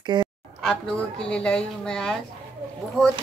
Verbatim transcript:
के आप लोगों के लिए लाई हूँ मैं आज बहुत